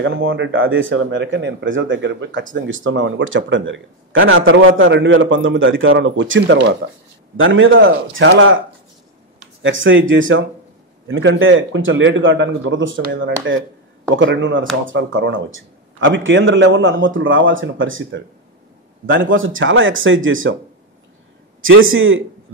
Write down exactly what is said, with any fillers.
జగన్మోహన్ రెడ్డి ఆదేశాల మేరకు నేను ప్రజల దగ్గర పోయి ఖచ్చితంగా ఇస్తున్నామని కూడా చెప్పడం జరిగింది. కానీ ఆ తర్వాత రెండు వేల పంతొమ్మిది అధికారంలోకి వచ్చిన తర్వాత దాని మీద చాలా ఎక్సర్సైజ్ చేసాం. ఎందుకంటే కొంచెం లేటు కావడానికి దురదృష్టం ఏంటంటే ఒక రెండున్నర సంవత్సరాలు కరోనా వచ్చింది. అవి కేంద్ర లెవెల్లో అనుమతులు రావాల్సిన పరిస్థితి. అవి దానికోసం చాలా ఎక్సర్సైజ్ చేసాం. చేసి